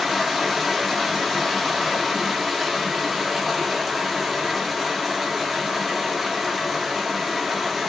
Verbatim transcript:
(no speech)